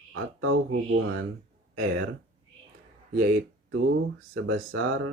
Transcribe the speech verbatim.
atau hubungan R, yaitu sebesar